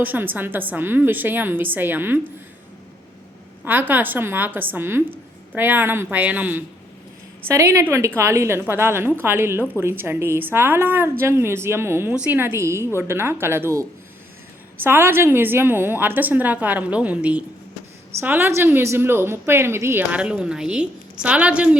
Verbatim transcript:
సంతోషం సంతసం, విషయం విషయం, ఆకాశం ఆకాశం, ప్రయాణం పయనం. సరైనటువంటి ఖాళీలను పదాలను ఖాళీల్లో పూరించండి. సాలార్జంగ్ మ్యూజియము మూసీ నది ఒడ్డున కలదు. సాలార్జంగ్ మ్యూజియము అర్ధచంద్రాకారంలో ఉంది. సాలార్జంగ్ మ్యూజియంలో ముప్పై ఎనిమిది అరలు ఉన్నాయి. సాలార్జంగ్